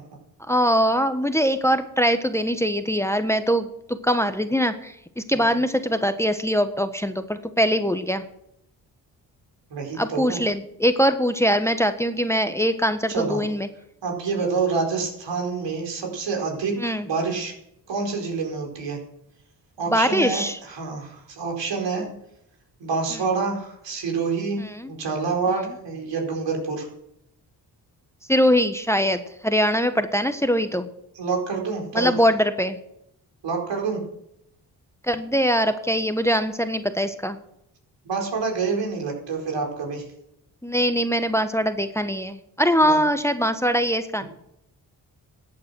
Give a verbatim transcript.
आ, मुझे एक और ट्राई तो देनी चाहिए थी यार, मैं तो तुक्का मार रही थी ना। इसके बाद मैं सच बताती असली ऑप्शन तो, पर तू पहले ही बोल गया। वही अब तो। पूछ ले। एक और पूछ यार, मैं चाहती हूँ कि मैं एक आंसर तो चलो, दूं इनमें। आप ये बताओ, राजस्थान में सबसे अधिक हम्म। बारिश कौन से जिले में होती है? ऑप्शन है। बारिश। हाँ, ऑप्शन है हम्म। बांसवाड़ा, सिरोही, हम्म। झालावाड़ हम्म। या डूंगरपुर। सिरोही शायद, हरियाणा में पड़ता है ना सिरोही तो। लॉक कर दूं तो? मतलब बॉर्डर पे। लॉक कर दूं? कर दे यार, अब क्या ही है, मुझे आंसर नहीं पता इसका। बांसवाड़ा गए भी नहीं लगते हो फिर आप कभी? नहीं नहीं, मैंने बांसवाड़ा देखा नहीं है। अरे हाँ, शायद बांसवाड़ा ही है इसका।